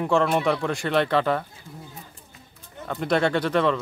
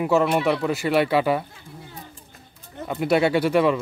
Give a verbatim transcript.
করানো, তারপরে সেলাই কাটা। আপনি তো একা একা যেতে পারবেন?